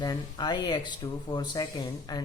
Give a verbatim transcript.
then I x two for second and